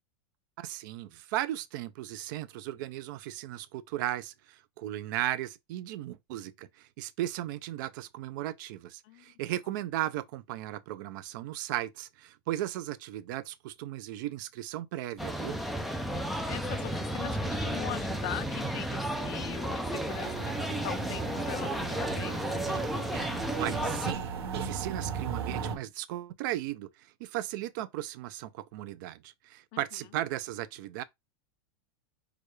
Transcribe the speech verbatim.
Assim, vários templos e centros organizam oficinas culturais, culinárias e de música, especialmente em datas comemorativas. É Ah, recomendável acompanhar a programação nos sites, pois essas atividades costumam exigir inscrição prévia, viu? essas oficinas costumam ajudar quem tem discípulos ou busca adaptar o templo para outros eventos? Como que é? Olha, sim, oficinas criam um ambiente mais descontraído e facilitam a aproximação com a comunidade. Uhum. Participar dessas atividades